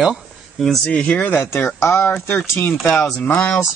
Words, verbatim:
You can see here that there are thirteen thousand miles.